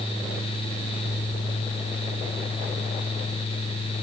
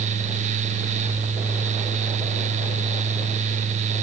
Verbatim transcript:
(no speech)